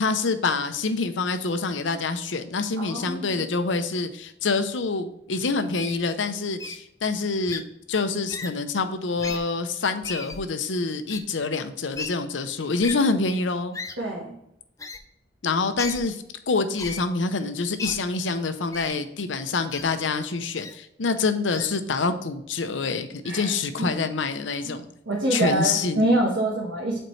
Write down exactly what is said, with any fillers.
它是把新品放在桌上给大家选，那新品相对的就会是折数已经很便宜了，但是但是就是可能差不多三折或者是一折两折的这种折数，已经算很便宜咯。对。然后但是过季的商品，它可能就是一箱一箱的放在地板上给大家去选，那真的是打到骨折哎、欸，一件十块在卖的那一种。我记得你有说什么一